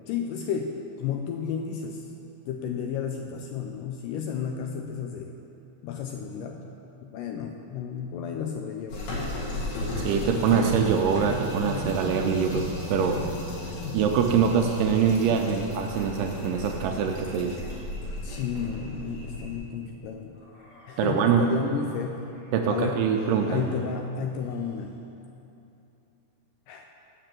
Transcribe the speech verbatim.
Sí, es que, como tú bien dices, dependería de la situación, ¿no? Si es en una cárcel de esas de baja seguridad, bueno, por ahí la sobrellevo. Sí, te pones a hacer yoga, te pones a hacer a leer libros, pero yo creo que no vas a tener ni un día en paz en esas, en esas cárceles que te dicen. Sí, está muy complicado. Pero bueno, te toca aquí preguntar. Ahí te va, ahí te va una.